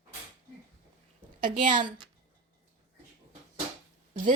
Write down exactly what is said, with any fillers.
Again,